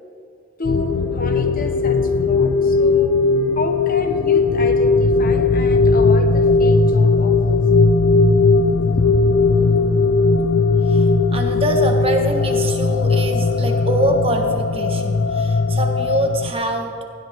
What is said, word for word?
to monitor such fraud. So, how can youth identify and avoid the fake job offers? Another surprising issue is like overqualification. Some youths have